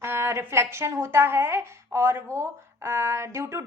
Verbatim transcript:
reflection होता है और वो ड्यू टू